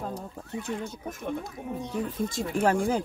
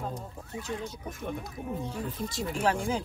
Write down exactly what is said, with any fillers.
어, 김치 올려줄까? 응, 김치 이거 아니네.